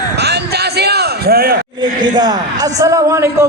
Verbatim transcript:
Pancasila. Jaya. Kita. Assalamualaikum.